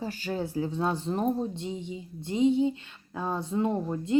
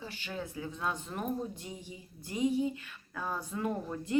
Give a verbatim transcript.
Десятка жезлів. У нас знову дії, дії, знову дії.